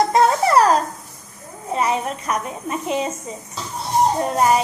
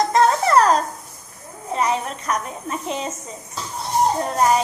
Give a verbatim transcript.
করতে হবে তো। রায় এবার খাবে না খেয়ে এসছে রায়